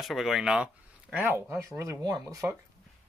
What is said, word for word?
That's where we're going now. Ow, that's really warm. What the fuck?